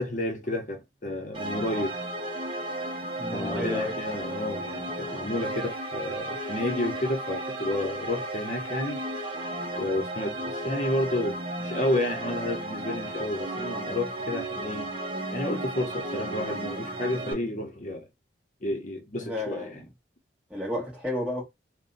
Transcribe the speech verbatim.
هلال كده كانت من قريب. كانوا عاملينها كده آه، يعني كانت معمولة كده في في نادي وكده، فكنت ب رُحت هناك يعني وسمعت، بس يعني برضه مش أوي يعني حمادة هلال بالنسبة لي مش أوي، بس أنا رُحت كده عشان إيه، يعني قُلت فرصة بصراحة الواحد ما لوش حاجة فإيه يروح ي ي يتبسط شوية ال يعني. الأجواء كانت حلوة بقى